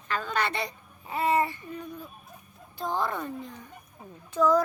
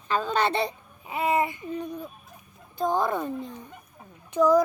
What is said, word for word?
അമ്പത് ചോറ് ചോറ്